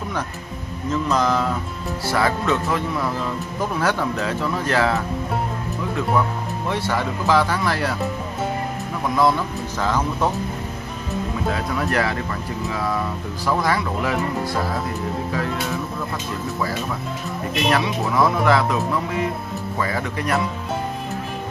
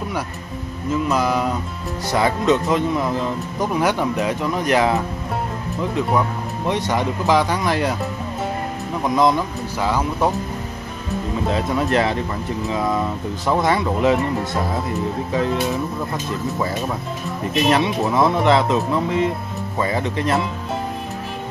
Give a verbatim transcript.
nè, nhưng mà xạ cũng được thôi, nhưng mà tốt hơn hết là để cho nó già mới được quạt. Mới xạ được có ba tháng nay à, nó còn non lắm, mình xạ không có tốt. Thì mình để cho nó già đi khoảng chừng uh, từ sáu tháng đổ lên mình xạ thì cái cây uh, lúc nó phát triển mới khỏe các bạn. Thì cái nhánh của nó nó ra tược nó mới khỏe được cái nhánh.